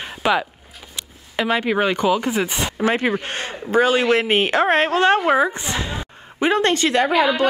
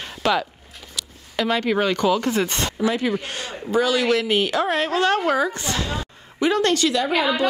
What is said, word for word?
but it might be really cool because it's, it might be really windy. All right, well that works. We don't think she's ever yeah, had a